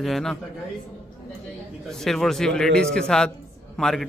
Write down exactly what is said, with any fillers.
जो है ना सिर्फ और सिर्फ लेडीज़ के साथ मार्केट